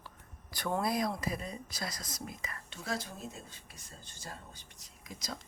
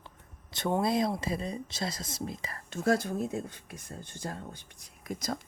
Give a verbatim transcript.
종의 형태를 취하셨습니다. 누가 종이 되고 싶겠어요? 주장하고 싶지, 그쵸?